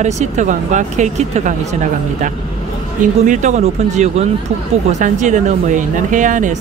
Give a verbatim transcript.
시트강과 K키트강이 지나갑니다. 인구 밀도가 높은 지역은 북부 고산지대 너머에 있는 해안에서